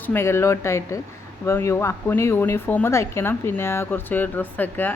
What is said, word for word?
മുകളിലോട്ടായിട്ട്. അപ്പോൾ U അക്കുവിന് uniform തയ്ക്കണം, പിന്നെ കുറച്ച് ഡ്രസ്സൊക്കെ